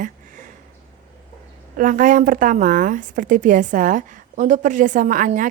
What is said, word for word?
Langkah yang pertama, seperti biasa, untuk perjasamaannya